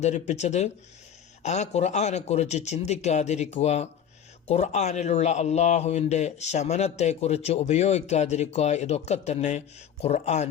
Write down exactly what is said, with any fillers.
അവതരിപ്പിച്ചത്. ആ ഖുർആനെക്കുറിച്ച് ചിന്തിക്കാതിരിക്കുക, ഖുർആനിലുള്ള അള്ളാഹുവിൻ്റെ ശമനത്തെക്കുറിച്ച് ഉപയോഗിക്കാതിരിക്കുക, ഇതൊക്കെ തന്നെ ഖുർആൻ